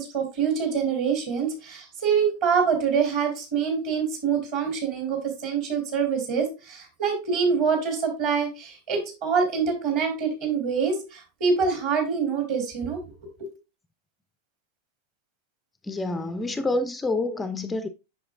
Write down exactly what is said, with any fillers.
for future generations. Saving power today helps maintain smooth functioning of essential services like clean water supply. It's all interconnected in ways people hardly notice, you know. Yeah, we should also consider